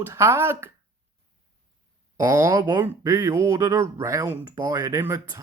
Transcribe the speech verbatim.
hug. I won't be ordered around by an imitator.